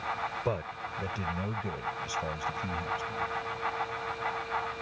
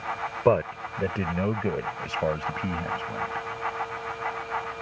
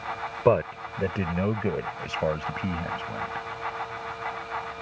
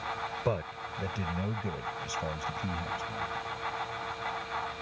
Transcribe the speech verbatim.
But that did no good as far as the peahens went.